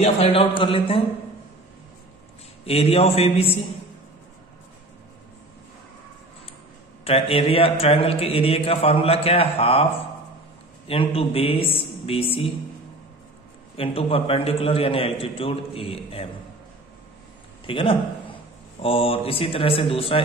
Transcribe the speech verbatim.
Area find out कर लेते हैं। Area of ABC, area triangle के एरिया का फार्मूला क्या है, half into base BC into perpendicular यानी एल्टीट्यूड ए एम, ठीक है ना। और इसी तरह से दूसरा